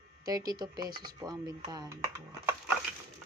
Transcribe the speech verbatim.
thirty-two pesos po ang bintahan po.